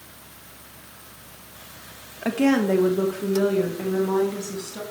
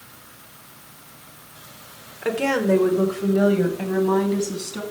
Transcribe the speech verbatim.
Again, they would look familiar and remind us of stories.